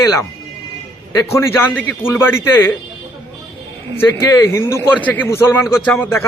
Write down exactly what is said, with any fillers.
এলাম এক্ষুনি জান দেখি কুলবাড়িতে সে কে হিন্দু করছে কি মুসলমান করছে আমার দেখা